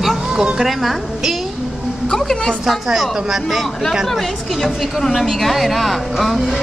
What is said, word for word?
con crema y ¿cómo que no con es salsa tanto? de tomate no, picante. La otra vez que yo fui con una amiga era... Oh,